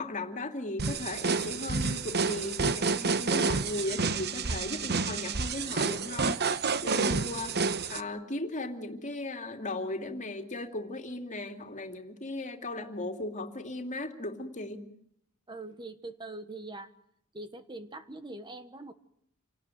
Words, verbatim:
hoạt động đó thì có thể em sẽ hơi cực kỳ mọi người thì có thể giúp em hòa nhập với họ được không? À, kiếm thêm những cái đội để mà chơi cùng với em nè, hoặc là những cái câu lạc bộ phù hợp với em á, được không chị? Ừ thì từ từ thì chị sẽ tìm cách giới thiệu em tới một